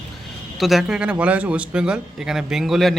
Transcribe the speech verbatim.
তো দেখো এখানে বলা হয়েছে ওয়েস্ট বেঙ্গল, এখানে বেঙ্গলি আর